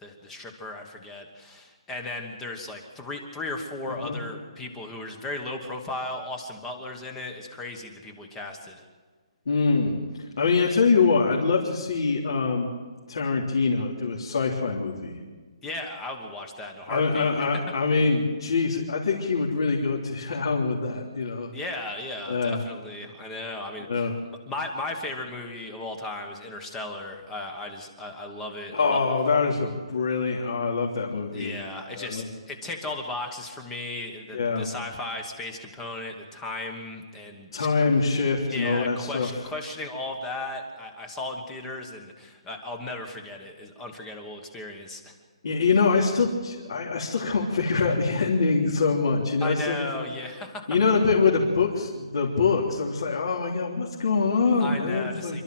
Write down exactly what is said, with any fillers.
the, the stripper, I forget. And then there's like three, three or four other people who are just very low profile. Austin Butler's in it. It's crazy the people we casted. Mm. I mean, I tell you what, I'd love to see um, Tarantino do a sci-fi movie. Yeah, I would watch that in a heartbeat. I, I, I mean, geez, I think he would really go to town with that, you know. Yeah, yeah, yeah. Definitely. I know. I mean, yeah. my my favorite movie of all time is Interstellar. I, I just, I, I love it. Oh, love that is a brilliant. Oh, I love that movie. Yeah, it just, it ticked all the boxes for me. The, yeah. the sci-fi space component, the time and time shift. Yeah, and all that question, stuff. questioning all of that. I, I saw it in theaters, and I'll never forget it. It's an unforgettable experience. Yeah, you know, I still, I, I still can't figure out the ending so much. You know? I know, so, yeah. You know the bit with the books, the books. I was like, oh my god, what's going on? I know, just like,